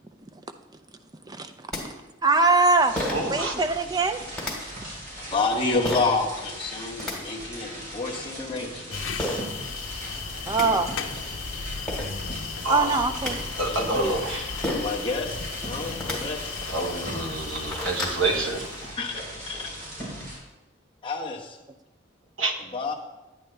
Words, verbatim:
Ah! Wait, say it again. Body of law concerning the making of the voice of the ranger. Oh. Oh, no, okay. My guess? No? Um, legislation. Alice. Bob.